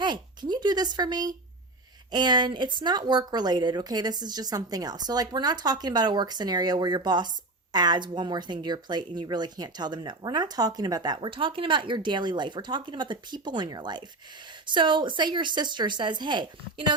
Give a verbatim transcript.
hey, can you do this for me? And it's not work related, okay? This is just something else. So like, we're not talking about a work scenario where your boss adds one more thing to your plate and you really can't tell them no. We're not talking about that. We're talking about your daily life. We're talking about the people in your life. So say your sister says, hey, you know,